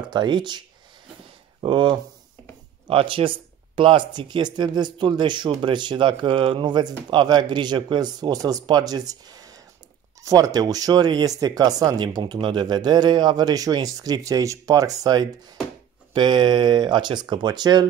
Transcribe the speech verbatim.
aici. Acest plastic este destul de șubret și dacă nu veți avea grijă cu el o să-l spargeți foarte ușor. Este casant din punctul meu de vedere. Avere și o inscripție aici Parkside pe acest căpăcel.